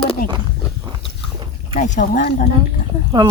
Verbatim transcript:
เมื่อไหร่ได้สองงานเท่านั้น